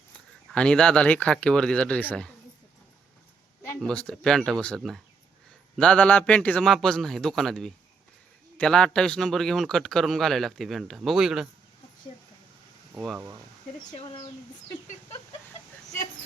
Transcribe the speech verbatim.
आणि दादाला हे खाकी वर्दीचा ड्रेस आहे, बसत पॅन्ट बसत नाही. दादाला पॅन्टीचं मापच नाही दुकानात बी, त्याला अठ्ठावीस नंबर घेऊन कट करून घालावी लागते पॅन्ट. बघू इकडं, वा वा.